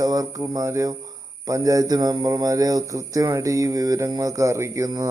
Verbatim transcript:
വർക്കർമാരെയോ പഞ്ചായത്ത് മെമ്പർമാരെയോ കൃത്യമായിട്ട് ഈ വിവരങ്ങളൊക്കെ അറിയിക്കുന്നതാണ്.